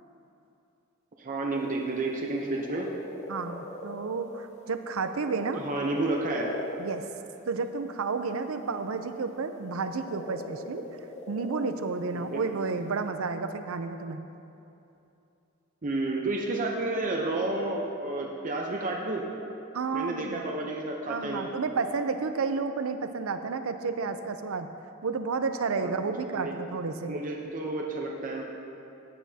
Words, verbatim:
हाँ, नींबू देखने दो एक सेकंड फ्रिज में। हाँ, तो जब खाते हुए ना, हाँ नींबू रखा है। यस, तो जब तुम खाओगे ना तो पाव भाजी के ऊपर, भाजी के ऊपर स्पेशली नींबू निचोड़ देना। ओए ओए, बड़ा मजा आएगा फिर खाने में तुम्हें। हम्म तो इसके साथ में रॉ प्याज भी काट लूं? आ, मैंने देखा है पाव भाजी के साथ हाँ खाते हैं हाँ, लोग। तुम्हें पसंद है? क्योंकि कई लोगों को नहीं पसंद आता ना कच्चे प्याज का स्वाद, वो तो बहुत अच्छा रहेगा, वो भी काट लो थोड़े से। मुझे तो अच्छा लगता है।